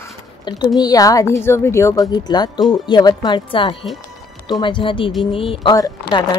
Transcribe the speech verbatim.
तर तुम्ही याआधी जो व्हिडिओ बघितला तो यवतमाळचा आहे, तो माझ्या दीदीनी और दादा